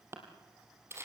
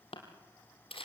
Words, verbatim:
(no speech)